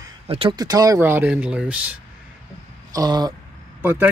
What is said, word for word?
I took the tie rod end loose, uh, but that